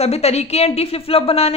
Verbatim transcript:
सभी तरीके हैं डी फ्लिप फ्लॉप बनाने